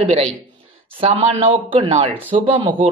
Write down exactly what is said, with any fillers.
விரை சமநோக்கு நாள் சுப முகூர்த்தம்